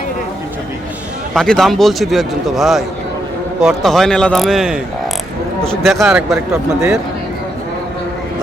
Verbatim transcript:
পাটি দাম বলছি দু একজন তো ভাই, কর্তা হয় নেলা দামে। দর্শক দেখা আর একবার একটু আপনাদের